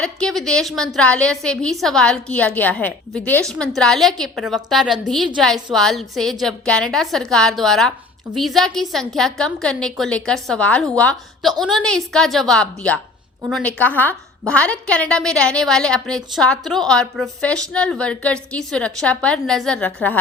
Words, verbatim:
भारत के विदेश मंत्रालय से भी सवाल किया गया है। विदेश मंत्रालय के प्रवक्ता रणधीर जायसवाल से जब कनाडा सरकार द्वारा वीजा की संख्या कम करने को लेकर सवाल हुआ तो उन्होंने इसका जवाब दिया। उन्होंने कहा, भारत कनाडा में रहने वाले अपने छात्रों और प्रोफेशनल वर्कर्स की सुरक्षा पर नजर रख रहा है।